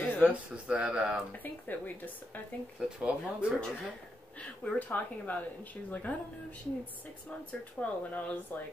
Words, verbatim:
is this? Is that, um... I think that we just, I think... Is that twelve months, we or was it? We were talking about it, and she was like, I don't know if she needs six months or twelve, and I was like,